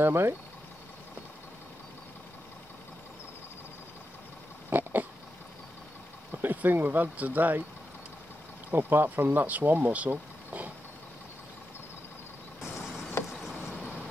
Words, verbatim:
mate? Only thing we've had today, apart from that swan mussel.